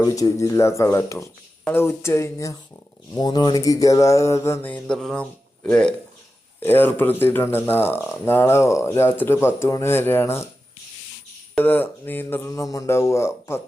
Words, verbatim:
പ്രഖ്യാപിച്ചു ജില്ലാ കളക്ടർ. നാളെ ഉച്ച കഴിഞ്ഞ് മൂന്ന് മണിക്ക് ഗതാഗത നിയന്ത്രണം ഏർപ്പെടുത്തിയിട്ടുണ്ട്. നാളെ രാത്രി പത്ത് മണി വരെയാണ് നിയന്ത്രണം ഉണ്ടാവുക.